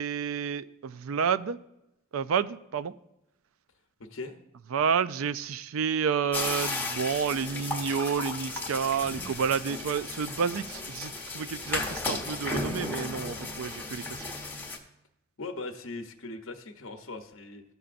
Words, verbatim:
Et Vlad. Euh, Vald, pardon. Ok. Vald, j'ai aussi fait euh, bon, les Nino, les Niska, les Kobalade, c'est basique. J'ai trouvé quelques artistes un peu de renommée, mais non, en fait, ouais, j'ai que les classiques. Ouais, bah c'est c'est que les classiques en soi. C'est